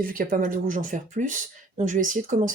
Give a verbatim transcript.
Vu qu'il y a pas mal de rouge, en faire plus. Donc je vais essayer de commencer